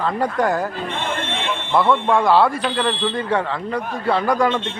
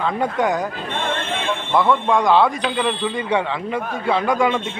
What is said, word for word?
அன்னத்தை பகவத் பாத ஆதிசங்கரர் சொல்லியிருக்கார், அன்னத்துக்கு அன்னதானத்துக்கு